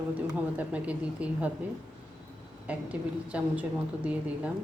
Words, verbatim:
প্রতি মহব্বত আপনাকে দিতেই হবে। এক টেবিল চামচের মতো দিয়ে দিলাম।